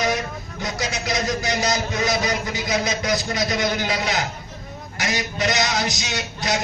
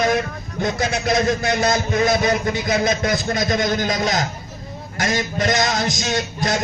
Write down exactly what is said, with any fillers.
लोकांना कळत नाही लाल पिवळा बॉल कुणी काढला, टॉस कुणाच्या बाजूने लागला आणि बऱ्या अंशी